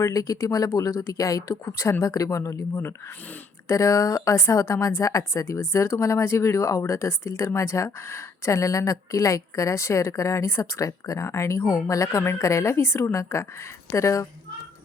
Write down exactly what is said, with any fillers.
आवडले की ती मला बोलत होती की आई तू खूप छान भाकरी बनवली म्हणून. तर अ, असा होता माझा आजचा दिवस. जर तुम्हाला माझे व्हिडिओ आवडत असतील तर माझ्या चॅनलला नक्की लाईक करा, शेअर करा आणि सबस्क्राईब करा आणि हो मला कमेंट करायला विसरू नका. तर